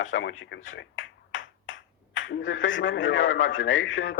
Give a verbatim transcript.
That's how much you can see. Is it figment in your imagination?